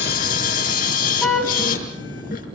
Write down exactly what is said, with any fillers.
(no speech)